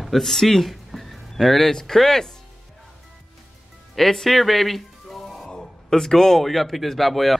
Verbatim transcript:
Let's see. There it is. Chris! It's here, baby. Let's go. We gotta pick this bad boy up.